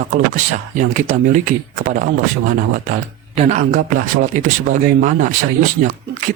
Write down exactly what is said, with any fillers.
keluh kesah yang kita miliki kepada Allah Subhanahu wa Ta'ala. Dan anggaplah sholat itu sebagaimana seriusnya kita